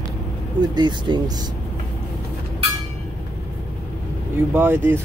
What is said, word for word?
with these things. You buy these